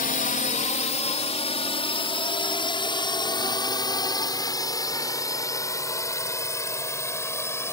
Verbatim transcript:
(no speech)